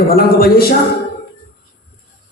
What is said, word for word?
Walang kebanyakan